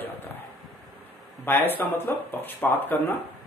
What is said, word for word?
जाता है। बायस का मतलब पक्षपात करना,